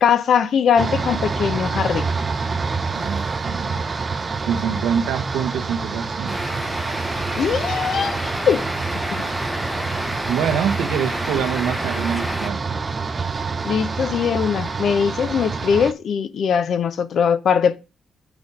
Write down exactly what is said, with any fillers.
casa gigante con pequeño jardín. Un cincuenta punto cinco por ciento. Bueno, si quieres jugamos más tarde. Listo, sí, de una. Me dices, me escribes y, y hacemos otro par de